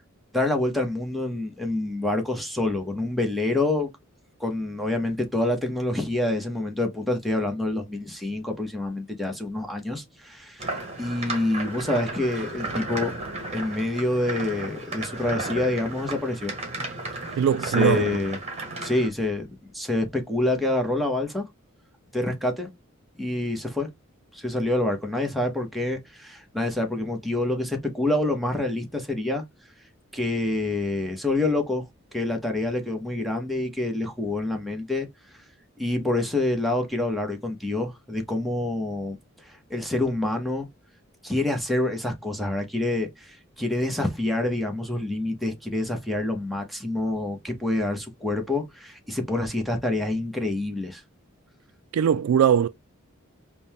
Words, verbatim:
dar la vuelta al mundo en, en barco solo, con un velero, con obviamente toda la tecnología de ese momento de punta, te estoy hablando del dos mil cinco aproximadamente, ya hace unos años. Y vos sabés que el tipo, en medio de, de su travesía, digamos, desapareció. Qué locura. Se, sí, se, se especula que agarró la balsa de rescate y se fue. Se salió del barco. Nadie sabe por qué, nadie sabe por qué motivo. Lo que se especula o lo más realista sería que se volvió loco, que la tarea le quedó muy grande y que le jugó en la mente. Y por ese lado quiero hablar hoy contigo de cómo el ser humano quiere hacer esas cosas, ¿verdad? Quiere, quiere desafiar, digamos, sus límites, quiere desafiar lo máximo que puede dar su cuerpo y se pone así estas tareas increíbles. Qué locura, bro.